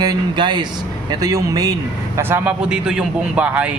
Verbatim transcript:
Ngayon guys, ito yung main. Kasama po dito yung buong bahay.